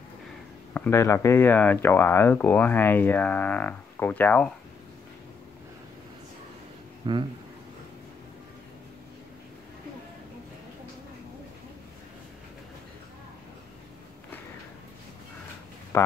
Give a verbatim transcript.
Đây là cái chỗ ở của hai cô cháu. Ừ.